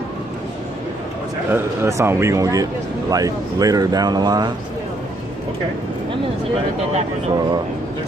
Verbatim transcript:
That, that's something we gonna get like later down the line. Okay. I'm gonna see what they got. So, uh,